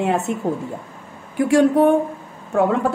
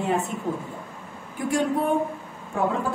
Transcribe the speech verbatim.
ऐसे ही खो दिया, क्योंकि उनको प्रॉब्लम पता